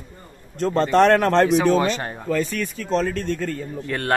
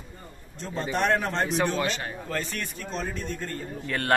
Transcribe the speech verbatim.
जो बता रहे हैं ना भाई वीडियो में, वैसी इसकी क्वालिटी दिख रही है। ये